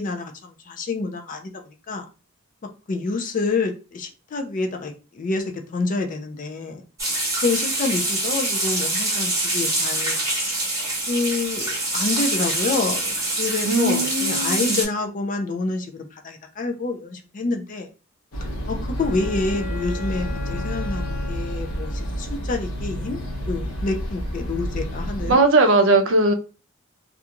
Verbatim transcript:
나라가 참 좌식 문화가 아니다 보니까 막 그 윷을 식탁 위에다가 위에서 이렇게 던져야 되는데 그 식탁 밑이 떨어지고 뭐 하여간 그게 잘 그 안 되더라고요. 그래서 그냥 음. 아이들하고만 노는 식으로 바닥에다 깔고 이런 식으로 했는데 어 그거 외에 뭐 요즘에 갑자기 생각나는 게 뭐 진짜 술자리 게임 그 블랙핑크의 로제가 하는 맞아요, 맞아요. 그